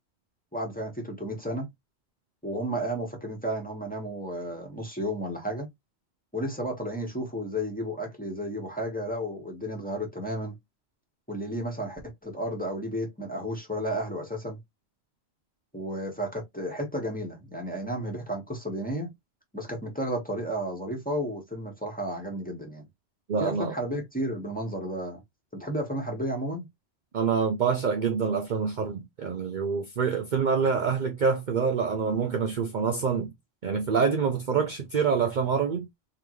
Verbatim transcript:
وقعدوا فعلا فيه ثلاثمائة سنة، وهم قاموا فاكرين فعلا ان هم ناموا آه، نص يوم ولا حاجة، ولسه بقى طالعين يشوفوا ازاي يجيبوا اكل، ازاي يجيبوا حاجة، لقوا والدنيا اتغيرت تماما. واللي ليه مثلا حتة ارض او ليه بيت ما لقاهوش ولا اهله اساسا. و- فكانت حتة جميلة يعني، اي نعم هي بيحكي عن قصة دينية، بس كانت متاخدة بطريقة ظريفة، والفيلم بصراحة عجبني جدا يعني. لا، في افلام انا حربية كتير بالمنظر ده. انت بتحب الافلام الحربية عموما؟ انا بعشق جدا الافلام الحرب يعني. وفيلم اهل أهل الكهف ده، لا انا ممكن اشوفه. انا اصلا يعني في العادي ما بتفرجش كتير على افلام عربي،